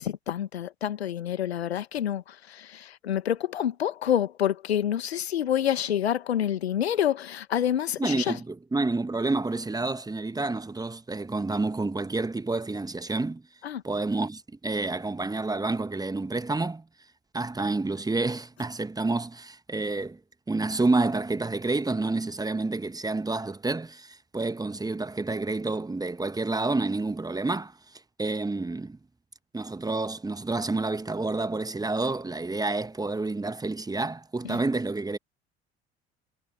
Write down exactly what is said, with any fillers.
hace tanta, tanto dinero, la verdad es que no. Me preocupa un poco porque no sé si voy a llegar con el dinero. Además, No hay yo ya... ningún, pro- no hay ningún problema por ese lado, señorita. Nosotros eh, contamos con cualquier tipo de financiación. Ah, Podemos eh, acompañarla al banco a que le den un préstamo. Hasta inclusive aceptamos eh, una suma de tarjetas de crédito, no necesariamente que sean todas de usted. Puede conseguir tarjeta de crédito de cualquier lado, no hay ningún problema. Em, nosotros, nosotros hacemos la vista gorda por ese lado. La idea es poder brindar felicidad. Justamente es lo que queremos.